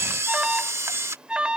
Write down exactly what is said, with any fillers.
(no speech)